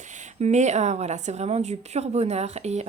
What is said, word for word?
Mais euh, voilà, c'est vraiment du pur bonheur et